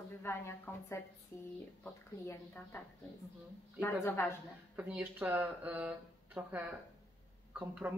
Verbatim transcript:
dostosowywania koncepcji pod klienta, tak, to jest mhm. bardzo pewnie, ważne. Pewnie jeszcze y, trochę kompromis